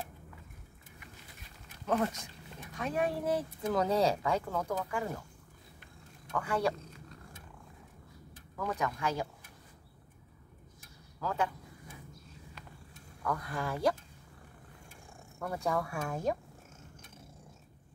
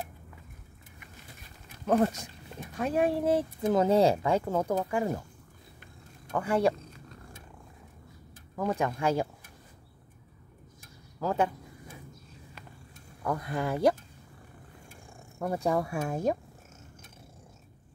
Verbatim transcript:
もうち早いね。いつもね、バイクの音わかるの。おはよう。ももちゃんおはよう。ももたろ。おはよう。ももちゃんおはよう。